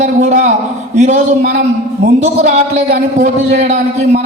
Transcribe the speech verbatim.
కూడా ఈరోజు మనం ముందుకు రావట్లేదు కానీ పోటీ చేయడానికి మన